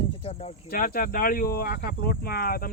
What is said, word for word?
ચાર ચાર ડાળીઓ આખા પ્લોટમાં